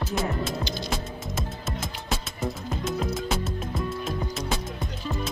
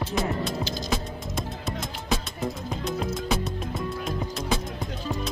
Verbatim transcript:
Yeah.